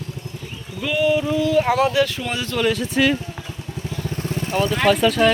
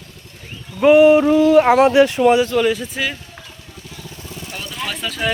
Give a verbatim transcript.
গরু আমাদের সমাজে চলে এসেছি। আমাদের ফয়সাল সাহেব